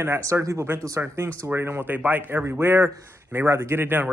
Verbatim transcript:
and that certain people been through certain things to where they don't want their bike everywhere and they rather get it done